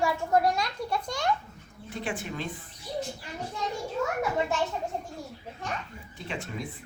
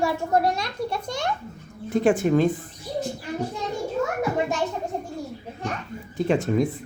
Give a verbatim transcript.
দরজা করে না, ঠিক আছে? ঠিক আছে মিস। আমি লিখবো, তারপর দাইয়ের সাথে সাথে লিখবে, হ্যাঁ? ঠিক আছে মিস।